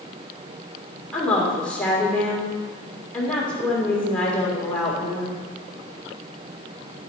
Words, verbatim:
I'm awful shabby, ma'am, and that's one reason I don't go out with them.